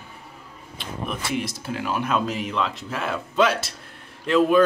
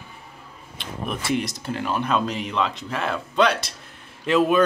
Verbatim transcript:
A little tedious depending on how many locks you have, but it'll work.